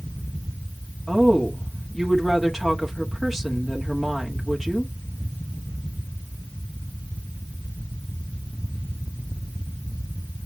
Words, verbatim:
Oh, you would rather talk of her person than her mind, would you?